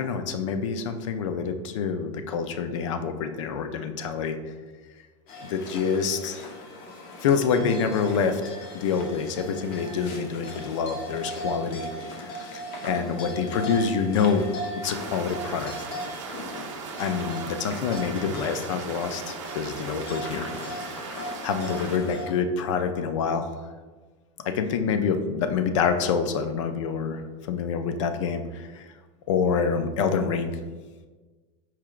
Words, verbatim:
I don't know, it's a, maybe something related to the culture they have over there or the mentality that just feels like they never left the old days. Everything they do, they do it with love. There's quality, and what they produce, you know, it's a quality product. And that's something that maybe the Blast has lost because developers here haven't delivered that good product in a while. I can think maybe of that, maybe Dark Souls. I don't know if you're familiar with that game, or Elden Ring.